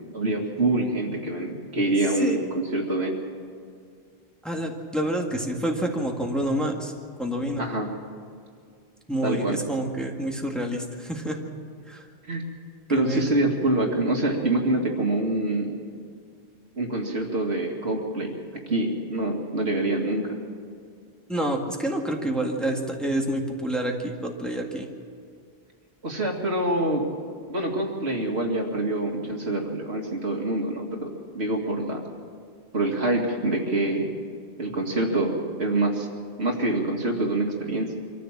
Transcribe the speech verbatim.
habría full gente que, ven- que iría a un Sí, concierto de él. ah, la, la verdad que sí, fue, fue como con Bruno Mars cuando vino. Ajá, tal Muy, es cual. como que muy surrealista. Qué Pero sí sería full bacán. O sea, imagínate como un, un concierto de Coldplay. Aquí no, no llegaría nunca. No, es que no creo que igual esta- es muy popular aquí, Coldplay aquí. O sea, pero bueno, Coldplay igual ya perdió un chance de relevancia en todo el mundo, ¿no? Pero digo por la, por el hype de que el concierto es más, más que el concierto es una experiencia.